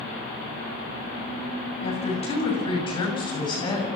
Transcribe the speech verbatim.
After two or three jerks to his head,